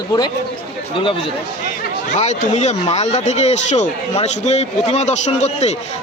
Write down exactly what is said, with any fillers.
দুর্গাপুজোতে। ভাই তুমি যে মালদা থেকে এসছো মানে শুধু এই প্রতিমা দর্শন করতে,